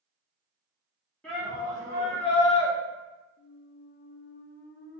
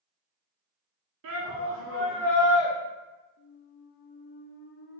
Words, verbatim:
(no speech)